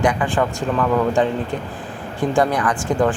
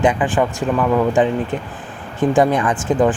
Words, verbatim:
দেখার শখ ছিল মা ভবতারিণীকে, কিন্তু আমি আজকে দর্শন